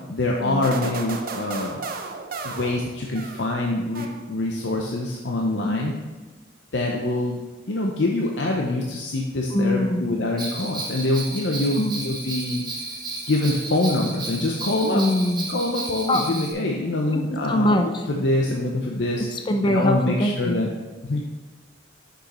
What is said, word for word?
there are many uh, ways that you can find re resources online that will, you know, give you avenues to seek this therapy without any cost. And they'll, you know, you'll, you'll be given phone numbers and just call them up, just call them up all week and be like, hey, you know, I'm looking for this, I'm looking for this. It's been very helpful. Make sure that